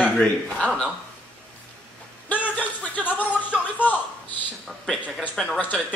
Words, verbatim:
Great. I don't know. No, no, don't switch it. I want to watch Johnny Fall. Shut up, bitch. I gotta spend the rest of the day.